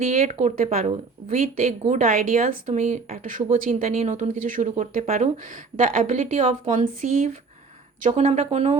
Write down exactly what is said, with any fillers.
Create করতে পারো with a good ideas. তুমি একটা শুভ চিন্তা নিয়ে নতুন কিছু শুরু করতে পারো। দ্য অ্যাবিলিটি অফ কনসিভ, যখন আমরা কোনো